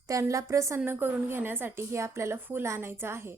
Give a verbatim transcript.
त्यांना प्रसन्न करून घेण्यासाठी हे आपल्याला फूल आणायचं आहे.